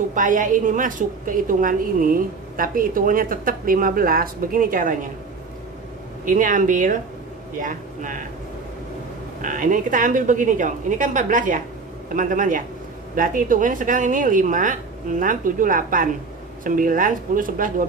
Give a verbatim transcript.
Supaya ini masuk ke hitungan ini, tapi hitungannya tetap lima belas, begini caranya. Ini ambil ya. Nah. Nah, ini kita ambil begini, Cong. Ini kan empat belas ya, teman-teman ya. Berarti hitungannya sekarang ini lima, enam, tujuh, delapan, sembilan, sepuluh, sebelas, dua belas